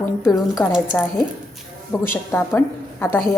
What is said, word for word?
पिळून काढायचं आहे. बघू शकता आपण. आता हे